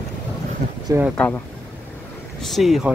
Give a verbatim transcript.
即係夾啊，撕開。